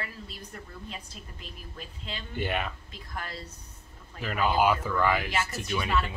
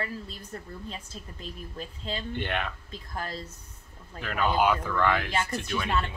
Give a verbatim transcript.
Jordan leaves the room, he has to take the baby with him. Yeah. Because of, like, they're not authorized yeah, to do anything